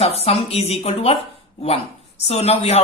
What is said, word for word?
of sum is equal to what? one. So now we have